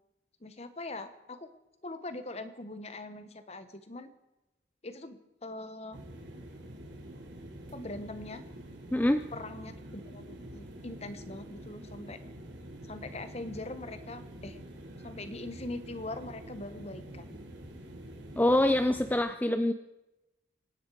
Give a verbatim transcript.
Sama siapa ya? Aku, aku lupa deh kalau yang kubunya Iron Man siapa aja. Cuman itu tuh uh, apa berantemnya, mm-hmm. perangnya tuh beneran intens banget gitu loh, sampai sampai ke Avenger mereka eh sampai di Infinity War mereka baru baikan. Oh, yang setelah film